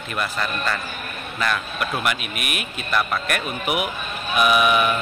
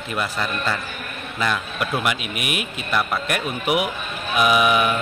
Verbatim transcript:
dewasa rentan. Nah, pedoman ini kita pakai untuk uh,